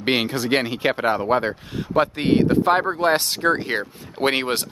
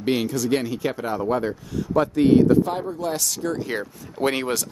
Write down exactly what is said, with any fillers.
being, because again, he kept it out of the weather. But the, the fiberglass skirt here, when he was